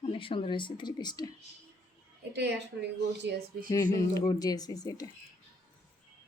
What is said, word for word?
অনেক সুন্দর হয়েছে থ্রি পিসটা। এটাই আসলে গর্জিয়াস, বেশি সুন্দর গর্জিয়াস হয়েছে এটা।